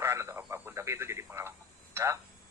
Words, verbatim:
peran atau apapun, tapi itu jadi pengalaman kita